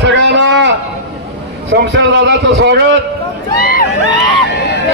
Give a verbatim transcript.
सगळ्यांना शमशेर दादाचं स्वागत.